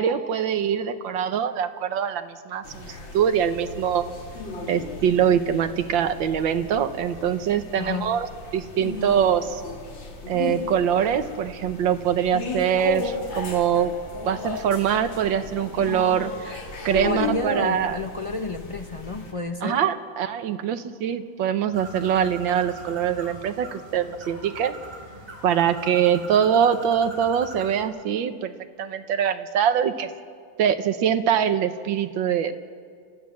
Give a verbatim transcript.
puede ir decorado de acuerdo a la misma solicitud y al mismo estilo y temática del evento. Entonces tenemos distintos eh, colores. Por ejemplo, podría ser como base formal, podría ser un color crema para... A los colores de la empresa, ¿no? Puede ser. Ajá, ah, incluso sí, podemos hacerlo alineado a los colores de la empresa que ustedes nos indiquen, para que todo, todo, todo se vea así perfectamente organizado y que se, se sienta el espíritu de,